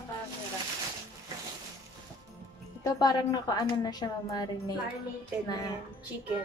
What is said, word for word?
camera. Ito parang nakaano na siya, marinate. Marinated na chicken.